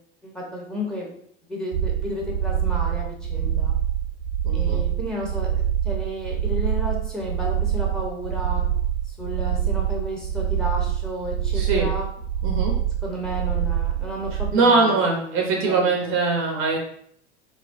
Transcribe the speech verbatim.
il fatto che comunque vi dovete vi dovete plasmare a vicenda. E Mh-mh. quindi non lo so, cioè le le relazioni basate sulla paura, sul se non fai questo ti lascio, Sì. eccetera, Mh-mh. secondo me non non hanno proprio No, no, senso. eh, effettivamente hai